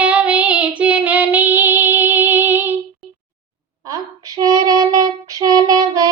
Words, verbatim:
జననీ అక్షర లక్షల